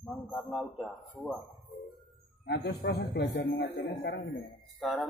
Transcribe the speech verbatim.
Memang karena udah tua. Nah terus proses belajar mengajarnya sekarang gimana? Sekarang